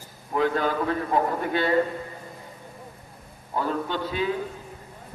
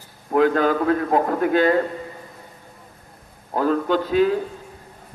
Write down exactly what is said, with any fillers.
পরিচালনা কমিটির পক্ষ থেকে অনুরোধ করছি